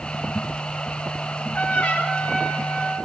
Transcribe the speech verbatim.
(no speech)